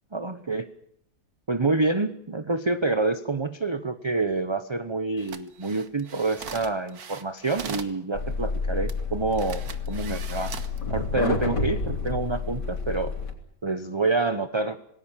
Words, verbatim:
Ah, ok. Pues muy bien, Rocío, te agradezco mucho. Yo creo que va a ser muy, muy útil toda esta información y ya te platicaré cómo, cómo me va. Ahorita ya me tengo que ir porque tengo una junta, pero pues voy a anotar